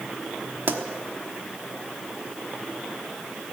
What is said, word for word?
(no speech)